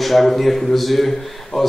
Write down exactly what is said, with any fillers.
nélkülöző az